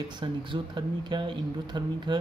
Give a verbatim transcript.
Action exothermic है, endothermic है।